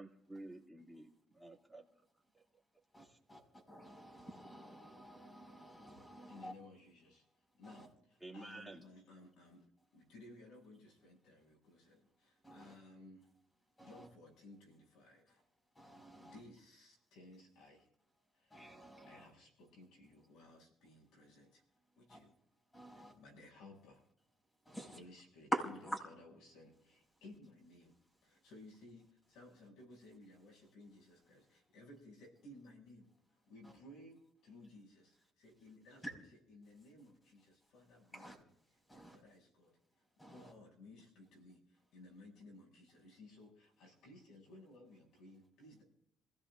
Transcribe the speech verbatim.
Pray in the in the name of Jesus. Now, Amen. Um, um, um, today we are not going to spend time. We're closer. Um, John fourteen twenty-five. These things I I have spoken to you whilst being present with you. But the Helper, the Holy Spirit, the Father will send in my name. So you see, some some people say we are worshiping Jesus Christ. Everything said in my name. We pray through Jesus. Say in that's what we say in the name of Jesus, Father, Christ God. God, may you speak to me in the mighty name of Jesus. You see, so as Christians, whenever we are praying, please